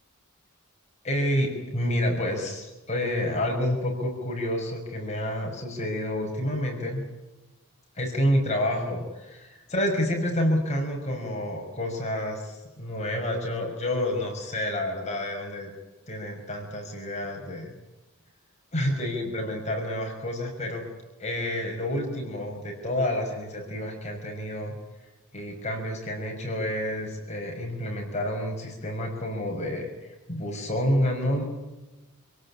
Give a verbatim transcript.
Eh, mira, pues eh, algo un poco curioso que me ha sucedido últimamente es que en mi trabajo, sabes que siempre están buscando como cosas nuevas. Yo, yo no sé la verdad de dónde tienen tantas ideas de, de implementar nuevas cosas, pero eh, lo último de todas las iniciativas que han tenido y cambios que han hecho es eh, implementar un sistema como de buzón, ¿no?